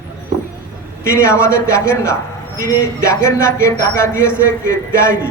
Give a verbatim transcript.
তিনি আমাদের দেখেন না, তিনি দেখেন না কে টাকা দিয়েছে কে দেয়নি।